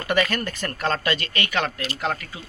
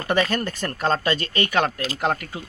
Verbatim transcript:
দেখেন, দেখছেন কালারটা, যে এই কালারটা, আমি কালারটা একটু